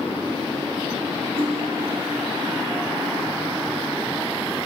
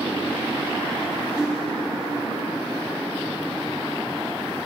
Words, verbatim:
(no speech)